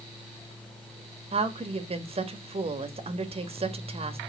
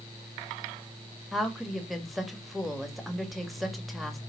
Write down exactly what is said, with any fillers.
How could he have been such a fool as to undertake such a task?